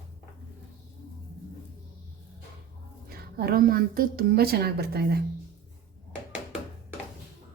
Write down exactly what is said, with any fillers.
Aroma ಅಂತೂ ತುಂಬ ಚೆನ್ನಾಗಿ ಬರ್ತಾಯಿದೆ.